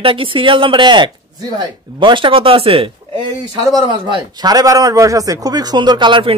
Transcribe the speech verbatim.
এটা কি serial number এক? জি ভাই। বয়সটা কত আছে? এই সাড়ে বারো মাস ভাই। সাড়ে বারো মাস বয়স আছে। খুবই সুন্দর কালার প্রিন্ট।